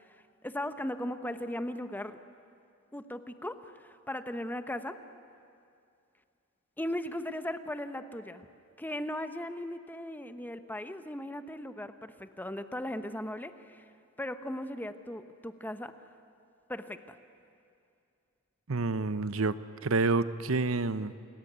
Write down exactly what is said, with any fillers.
Estaba buscando como cuál sería mi lugar utópico para tener una casa. Y me gustaría saber cuál es la tuya. Que no haya límite ni del país. O sea, imagínate el lugar perfecto donde toda la gente es amable. Pero ¿cómo sería tu, tu casa perfecta? Mm, yo creo que